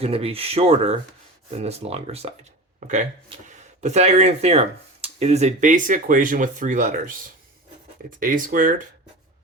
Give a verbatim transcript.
going to be shorter than this longer side. Okay? Pythagorean theorem. It is a basic equation with three letters. It's a squared